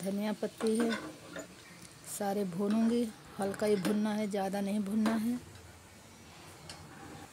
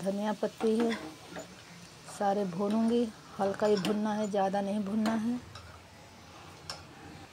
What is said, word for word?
धनिया पत्ती है, सारे भूनूंगी। हल्का ही भुनना है, ज़्यादा नहीं भुनना है।